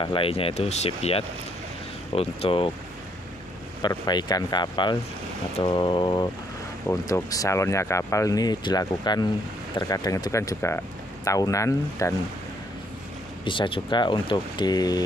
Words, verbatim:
lainnya itu shipyard untuk perbaikan kapal atau untuk salonnya kapal ini dilakukan terkadang itu kan juga tahunan dan bisa juga untuk di